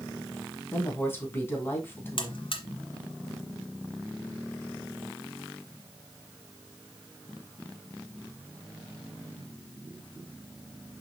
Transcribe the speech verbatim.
Then the horse would be delightful to him.